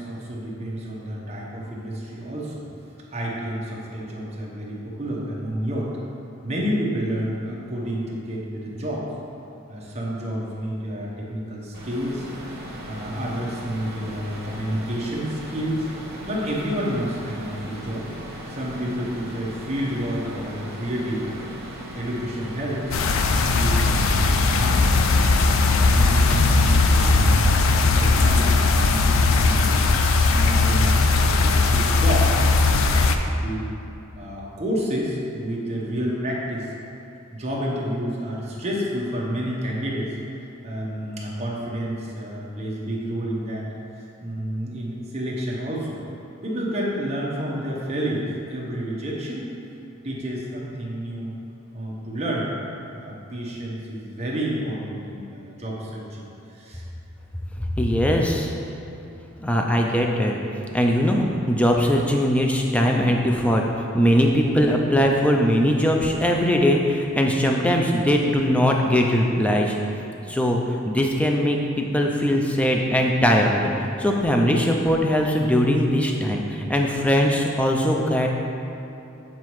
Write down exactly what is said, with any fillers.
also depends on the type of industry also. I T and software jobs are very popular among youth. Many people learn uh, coding to get better jobs. Uh, some jobs need uh, technical skills, uh, others need uh, communication skills. Not everyone must have this job. Some people prefer field work or creative education helps. Courses with uh, real practice. Job interviews are stressful for many candidates. Um, confidence uh, plays a big role in that, mm, in selection also. People can learn from their failures. Every rejection teaches something new uh, to learn. Uh, patience is very important in uh, job searching. Yes, uh, I get that. And you know, job searching needs time and effort. Many people apply for many jobs every day, and sometimes they do not get replies. So, this can make people feel sad and tired. So, family support helps during this time, and friends also can